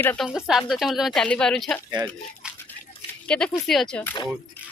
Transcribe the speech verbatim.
तुमको साथ दो चली पारुछ केते खुशी अच्छो बहुत